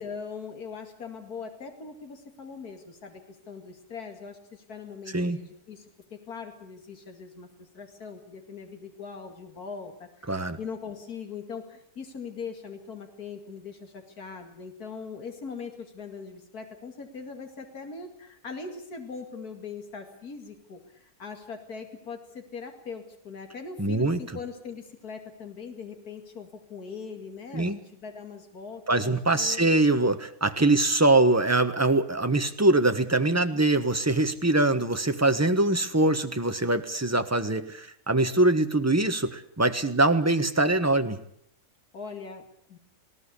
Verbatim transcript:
Então, eu acho que é uma boa, até pelo que você falou mesmo, sabe, a questão do estresse, eu acho que se estiver num momento Sim, ali difícil, porque claro que existe às vezes uma frustração, queria ter minha vida igual, de volta, e claro. não consigo, então isso me deixa, me toma tempo, me deixa chateada. Então, esse momento que eu estiver andando de bicicleta, com certeza vai ser até meio, além de ser bom para o meu bem-estar físico, acho até que pode ser terapêutico, né? Até meu filho de cinco Muito. anos tem bicicleta também, de repente eu vou com ele, né? A Sim. gente vai dar umas voltas, Faz eu um acho que passeio, aquele sol, é a é o a mistura da vitamina D, você respirando, você fazendo um esforço que você vai precisar fazer. A mistura de tudo isso vai te dar um bem-estar enorme. olha.